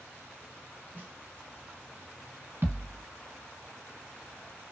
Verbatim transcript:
(no speech)